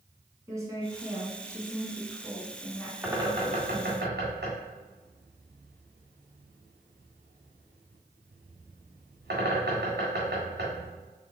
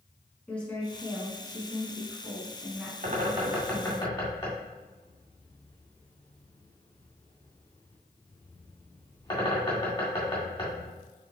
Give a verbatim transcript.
He was very pale. He seemed to be cold and wrapped around.